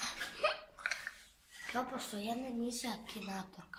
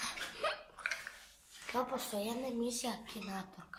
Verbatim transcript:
Що постоянна місія кінатор.